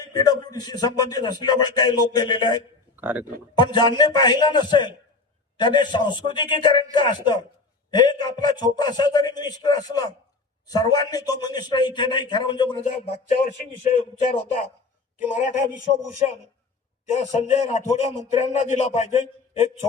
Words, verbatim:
पीडब्ल्यूडीशी संबंधित असल्यामुळे काही लोक गेलेले आहेत कार्यक्रम, पण ज्यांनी पाहिलं नसेल त्याने सांस्कृतिकीकरण काय असतं, एक आपला छोटासा जरी मिनिस्टर असला, सर्वांनी तो मिनिस्टर इथे नाही. खरं म्हणजे माझा मागच्या वर्षी विषय विचार होता की मराठा विश्वभूषण त्या संजय राठोड मंत्र्यांना दिला पाहिजे. एक